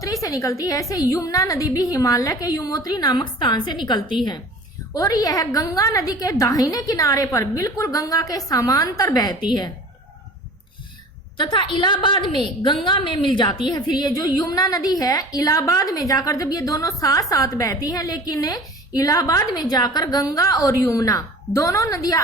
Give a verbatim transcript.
यमुनोत्री से निकलती है, ऐसे यमुना नदी भी हिमालय के यमुनोत्री नामक स्थान से निकलती है और यह गंगा नदी के दाहिने किनारे पर बिल्कुल गंगा के समांतर बहती है तथा इलाहाबाद में गंगा में मिल जाती है। फिर ये जो यमुना नदी है इलाहाबाद में जाकर, जब ये दोनों साथ साथ बहती हैं, लेकिन इलाहाबाद में जाकर गंगा और यमुना दोनों नदियां